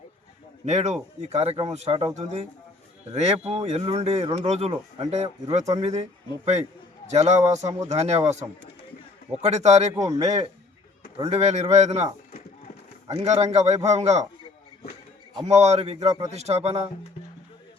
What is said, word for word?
నేడు ఈ కార్యక్రమం స్టార్ట్ అవుతుంది. రేపు ఎల్లుండి రెండు రోజులు అంటే ఇరవై తొమ్మిది ముప్పై జలావాసము ధాన్యావాసం, ఒకటి తారీఖు మే రెండు వేల ఇరవై ఐదున అంగరంగ వైభవంగా అమ్మవారి విగ్రహ ప్రతిష్టాపన,